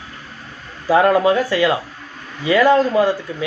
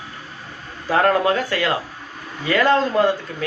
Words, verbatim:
தாராளமாக செய்யலாம். ஏழாவது மாதத்துக்கு